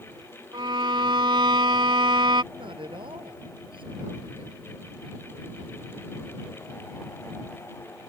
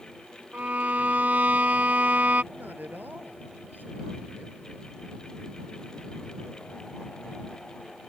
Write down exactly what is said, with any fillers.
Not at all.